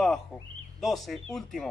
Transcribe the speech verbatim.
Abajo, doce, último.